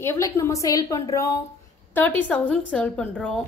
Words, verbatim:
எவ்வளவுக்கு நம்ம சேல் பண்றோம்? thirty thousand சேல் பண்றோம்.